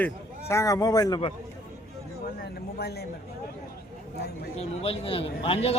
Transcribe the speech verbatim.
सांगा mobile number. Mobile नाही mobile